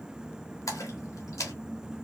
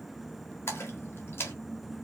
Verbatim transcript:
(no speech)